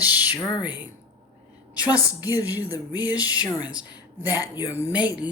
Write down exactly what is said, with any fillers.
Assuring. Trust gives you the reassurance that your mate